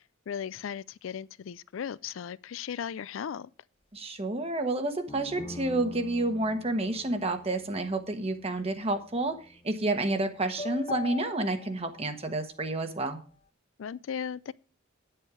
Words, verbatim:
really excited to get into these groups. So I appreciate all your help. Sure. Well, it was a pleasure to give you more information about this, and I hope that you found it helpful. If you have any other questions, let me know, and I can help answer those for you as well. Will do.